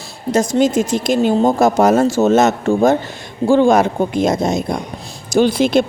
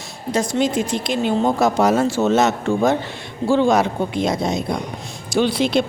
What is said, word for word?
दसवीं तिथि के नियमों का पालन सोलह अक्टूबर गुरुवार को किया जाएगा। तुलसी के